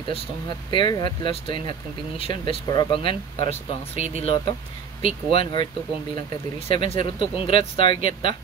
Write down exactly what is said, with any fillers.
Ito sa itong hot pair, hot last to in hot combination, best for abangan para sa itong three D Lotto. Pick one or two kung bilang tadiri. seven zero two, congrats target ta.